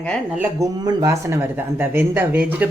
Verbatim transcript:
நல்ல கும்முன்னு வாசனை வருது அந்த வெந்த வெஜிடபிள்